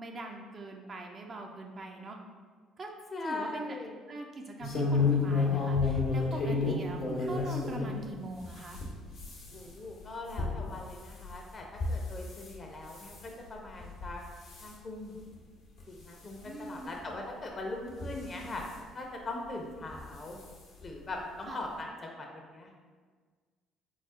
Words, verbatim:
ไม่ดังเกินไป ไม่เบาเกินไปเนาะ ก็ใชถือว่าเป็นแบบ ่ งานกิจกรรมที่ผ่อนคลายนะคะ แล้วปกติอะคุณเข้านอนประมาณกี่โมงอะคะ? โอ้โฮ ก็แล้วแต่วันเลยนะคะ แต่ถ้าเกิดโดยเฉลี่ยแล้วเนี่ย ก็จะประมาณสัก ห้า ทุ่ม สี่ห้า ทุ่มก็จะหลับแล้ว แต่ว่าถ้าเกิดวันรุ่งขึ้น เงี้ยค่ะ ถ้าจะต้องตื่นเช้า หรือแบบต้องค่ออะ อกต่างจังหวัด อย่างเงี้ย